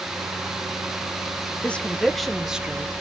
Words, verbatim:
His conviction was straight.